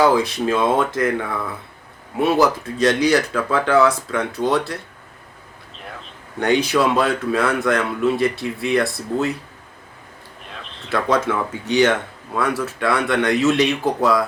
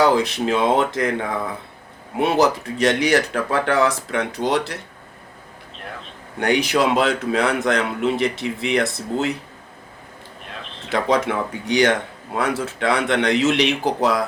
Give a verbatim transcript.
waheshimiwa wote, na Mungu akitujalia tutapata aspirant wote. Yes. Na hii show ambayo tumeanza ya Mlunje T V asubuhi. Yes. Tutakuwa tunawapigia mwanzo, tutaanza na yule yuko kwa